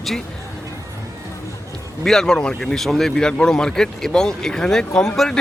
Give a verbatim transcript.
বিরাট বড় মার্কেট, নিঃসন্দেহে বিরাট বড় মার্কেট এবং এখানে কম্পারেটিভ